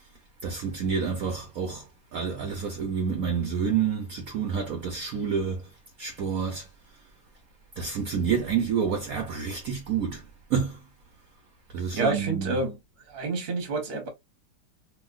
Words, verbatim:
das funktioniert einfach auch alles, was irgendwie mit meinen Söhnen zu tun hat, ob das Schule, Sport, das funktioniert eigentlich über WhatsApp richtig gut. Das ist Ja, ich finde, schon, äh, eigentlich finde ich WhatsApp